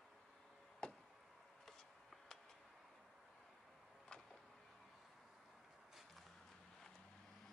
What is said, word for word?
(no speech)